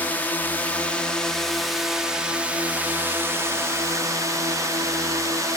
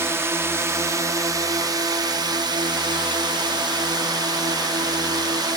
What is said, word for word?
(no speech)